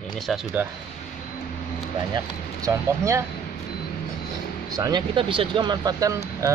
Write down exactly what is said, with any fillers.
Ini saya sudah banyak contohnya. Misalnya kita bisa juga manfaatkan